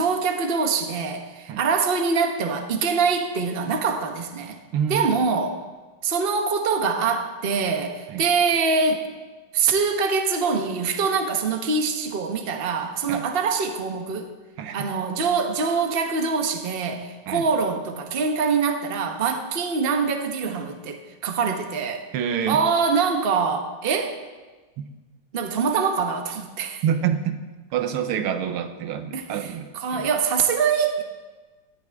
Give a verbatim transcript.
乗客同士で争いになってはいけないっていうのはなかったんですね。うん、でもそのことがあって、はい、で数ヶ月後にふとなんかその禁止事項を見たら、その新しい項目、はい、あの 乗, 乗客同士で口論とか喧嘩になったら罰金何百ディルハムって書かれてて、ああなんかえなんかたまたまかなと思って私のせいかどうかっていうかあるかいやさすがに